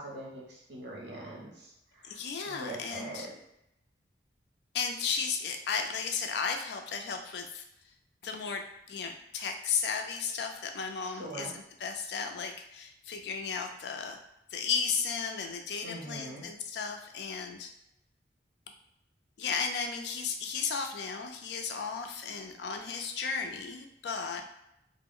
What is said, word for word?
positive experience Yeah, with and it. and she's I like I said, I've helped. I've helped with the more, you know, tech savvy stuff that my mom Sure. isn't the best at, like figuring out the the eSIM and the data plans Mhm. and stuff. And yeah, and I mean he's he's off now. He is off and on his journey, but